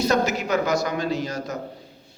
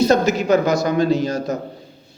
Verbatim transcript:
शब्द की परिभाषा में नहीं आता।